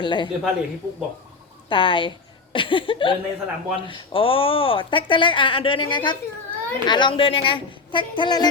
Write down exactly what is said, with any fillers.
อะไรเดินพาเลทที่ปุ๊กบอกตายเดินในสนามบอลโอ้แท็กแท็กเล็กอ่ะเดินยังไงครับอ่ะลองเดินยังไงแท็กแท็กเล็ก